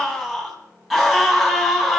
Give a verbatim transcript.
(no speech)